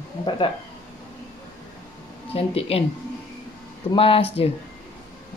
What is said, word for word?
Nampak tak? Cantik kan? Kemas je.